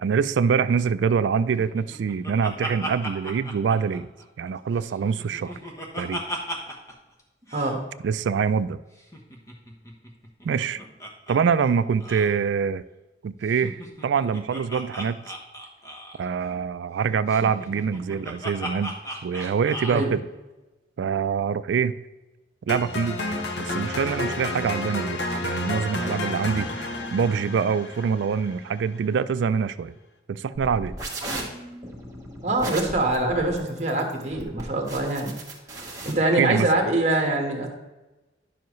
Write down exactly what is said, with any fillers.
انا لسه امبارح نازل الجدول عندي، لقيت نفسي ان انا همتحن قبل العيد وبعد العيد، يعني اخلص على نص الشهر تقريبا. اه. لسه معايا مده. ماشي. طب انا لما كنت كنت ايه طبعا لما اخلص بقى امتحانات، آه هرجع بقى العب جيمنج زي زي زمان وهواياتي بقى وكده. ايوه. فاروح ايه لعبه كمبيوتر. بس المشكله ان انا مش لاقي حاجه عجباني دلوقتي، يعني معظم الالعاب اللي عندي بابجي بقى وفورمولا واحد والحاجات دي بدات ازهق منها شويه. تنصحني العب ايه؟ اه يا باشا، على العاب يا باشا، في فيها العاب كتير ما شاء الله يعني. انت يعني احكي لي عايز مثلا. العاب ايه بقى يعني؟